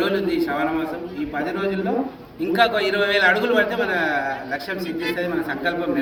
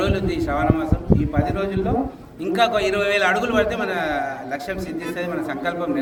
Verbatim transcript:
రోజులు శ్రావణ మాసం. ఈ పది రోజుల్లో ఇంకా ఒక ఇరవై వేల అడుగులు పడితే మన లక్ష్యం సిద్ధిస్తుంది, మన సంకల్పం